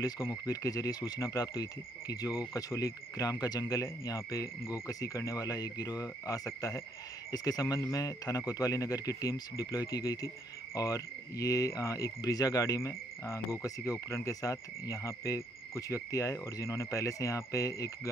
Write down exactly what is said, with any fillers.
Police को मुखबिर के जरिए सूचना प्राप्त हुई थी कि जो कछोली ग्राम का जंगल है, यहाँ पे गोकसी करने वाला एक गिरोह आ सकता है। इसके संबंध में थाना कोतवाली नगर की टीम्स डिप्लॉय की गई थी और ये एक ब्रिजा गाड़ी में गोकसी के उपकरण के साथ यहाँ पे कुछ व्यक्ति आए और जिन्होंने पहले से यहाँ पे एक